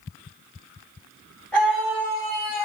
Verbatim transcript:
(no speech)